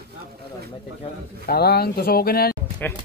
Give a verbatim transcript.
Parang tusugin na.